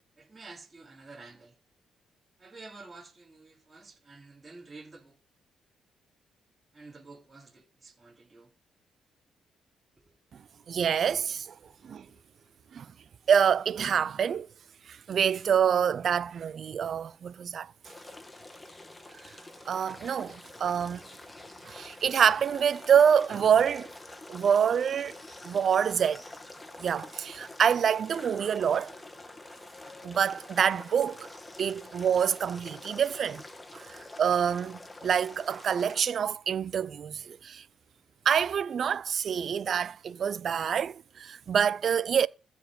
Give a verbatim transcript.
Let me ask you another angle. Have you ever watched a movie first and then read the book and the book was di- disappointed you? Yes, uh, it happened with uh, that movie. Uh, what was that? Uh, no, um, it happened with the World World War Z. Yeah, I liked the movie a lot, but that book it was completely different. Um, like a collection of interviews. I would not say that it was bad, but uh, yeah,